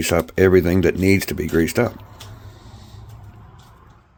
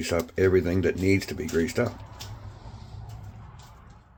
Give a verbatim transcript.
Grease up everything that needs to be greased up.